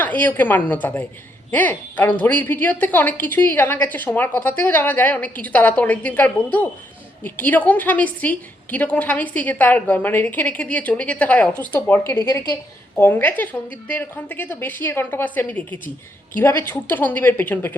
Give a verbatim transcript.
এ ওকে মান্যতা দেয়। হ্যাঁ, কারণ ধরির ভিডিওর থেকে অনেক কিছুই জানা গেছে, সোমার কথাতেও জানা যায় অনেক কিছু। তারা তো অনেক দিনকার বন্ধু। কীরকম স্বামী স্ত্রী, কীরকম স্বামী স্ত্রী যে তার মানে রেখে রেখে দিয়ে চলে যেতে হয়, অসুস্থ বরকে রেখে রেখে। কম গেছে সন্দীপদের ওখান থেকে তো বেশি এর কন্ট্রোভার্সি আমি দেখেছি, কীভাবে ছুটতো সন্দীপের পেছন পেছন।